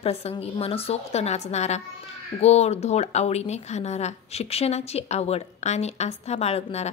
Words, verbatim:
प्रसंगी मनसोक्त नाचणारा, गोड धोड आवडीने खाणारा, शिक्षणाची आवड आणि आस्था बाळगणारा,